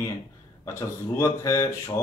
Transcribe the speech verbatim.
अच्छा, जरूरत है शौक